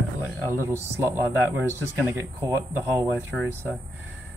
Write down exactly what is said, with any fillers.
like a little slot like that where it's just going to get caught the whole way through. So